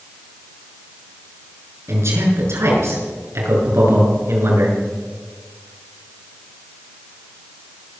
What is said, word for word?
And check the types, echoed Bobo in wonder.